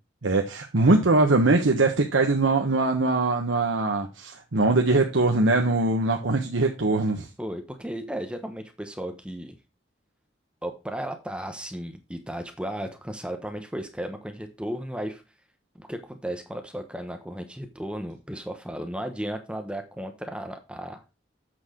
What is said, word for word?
É, muito provavelmente ele deve ter caído numa, numa, numa, numa- numa onda de retorno, né? No, numa corrente de retorno. Foi, porque é, geralmente o pessoal que. Ó, pra ela tá assim e tá tipo, ah, eu tô cansada, provavelmente foi isso, caiu numa corrente de retorno, aí o que acontece? Quando a pessoa cai na corrente de retorno, o pessoal fala, não adianta nadar contra a, a,